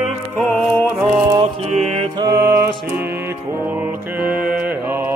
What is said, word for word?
Conat ietäsi kulkea.